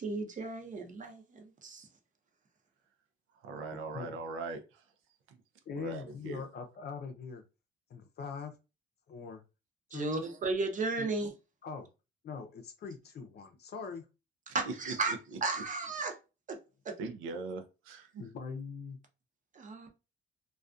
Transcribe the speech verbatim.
D J and Lance. All right, all right, all right. And we are up out of here in five, four, three. Joy for your journey. Oh, no, it's three, two, one. Sorry. See ya. Bye. Uh,